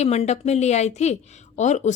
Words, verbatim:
मंडप में ले आई थी और उस